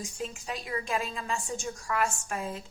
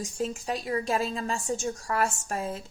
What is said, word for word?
think that you're getting a message across, but